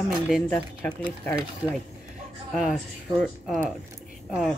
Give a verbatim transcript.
And then the chocolate starts like uh short uh uh